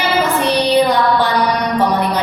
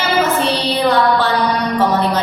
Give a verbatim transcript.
Masih delapan koma lima